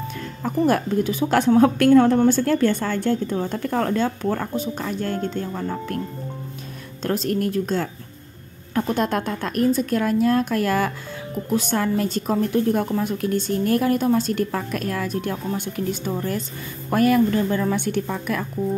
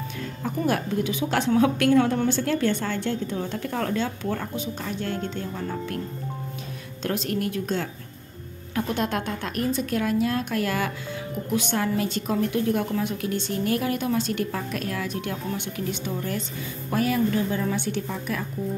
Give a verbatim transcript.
Aku nggak begitu suka sama pink teman-teman, maksudnya biasa aja gitu loh. Tapi kalau dapur aku suka aja gitu yang warna pink. Terus ini juga aku tata-tatain sekiranya kayak kukusan magicom itu juga aku masukin di sini, kan itu masih dipakai ya, jadi aku masukin di storage. Pokoknya yang benar-benar masih dipakai aku